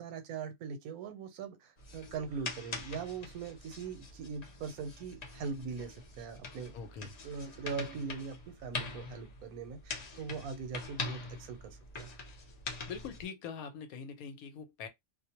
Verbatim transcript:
सारा चार्ट पे लिखे और वो सब कंक्लूड करें, या वो उसमें किसी पर्सन की हेल्प भी ले सकता है अपने ओके प्रायोरिटी लेनी अपनी फैमिली को हेल्प करने में, तो वो आगे जाके बहुत एक्सेल कर सकता है। बिल्कुल ठीक कहा आपने कहीं न कहीं कि वो पै